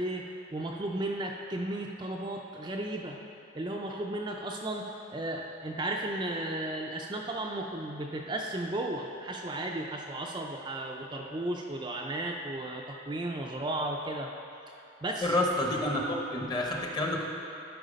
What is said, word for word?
ايه ومطلوب منك كميه طلبات غريبه، اللي هو مطلوب منك اصلا آه انت عارف ان الاسنان طبعا ممكن بتتقسم جوه حشو عادي وحشو عصب وطربوش ودعامات وتقويم وزراعه وكده. بس الراسطه دي انا انت اخدت الكلام ده